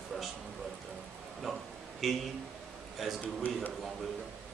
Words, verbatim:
freshman, but uh, no, he, as do we, have a long way to go.